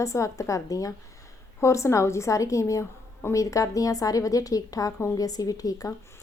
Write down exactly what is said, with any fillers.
ਸਵਾਗਤ ਕਰਦੀ ਹਾਂ। ਹੋਰ ਸੁਣਾਓ ਜੀ ਸਾਰੇ ਕਿਵੇਂ ਹੋ? ਉਮੀਦ ਕਰਦੀ ਹਾਂ ਸਾਰੇ ਵਧੀਆ ਠੀਕ ਠਾਕ ਹੋਣਗੇ, ਅਸੀਂ ਵੀ ਠੀਕ ਹਾਂ।